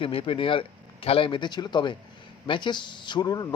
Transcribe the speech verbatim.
মেপে নেওয়ার খেলায় মেতেছিল। তবে ম্যাচের শুরুর